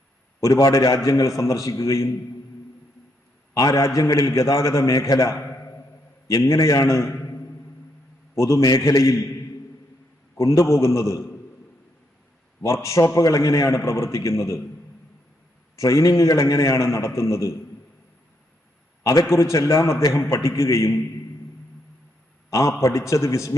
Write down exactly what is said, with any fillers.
ഒരുപാട് രാജ്യങ്ങൾ സന്ദർശിക്കുകയും ആ രാജ്യങ്ങളിൽ ഗതാഗത മേഖല എങ്ങനെയാണ് പൊതുമേഖലയിൽ കൊണ്ടുപോകുന്നത്, വർക്ക്ഷോപ്പുകൾ എങ്ങനെയാണ് പ്രവർത്തിക്കുന്നത്, ട്രെയിനിങ്ങുകൾ എങ്ങനെയാണ് നടത്തുന്നത്, അതേക്കുറിച്ചെല്ലാം അദ്ദേഹം പഠിക്കുകയും ആ പഠിച്ചത് വിസ്മയ